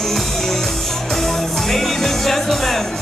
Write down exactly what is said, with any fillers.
Ladies and gentlemen,